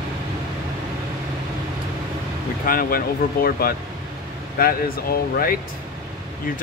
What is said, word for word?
We kind of went overboard, but that is all right.